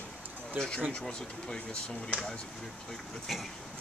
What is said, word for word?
Derek Strange was it to play against so many guys that you didn't play with?